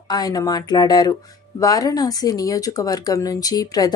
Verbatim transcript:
ఆయన మాట్లాడారు. వారణాసి నియోజకవర్గం నుంచి ప్రధాన